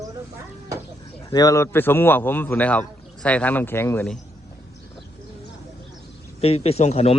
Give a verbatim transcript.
เรียกว่ารถไปสมหัวผมฝุ่นนะครับใส่ทั้งน้ำแข็งเหมือนนี้ไปไปส่งขนม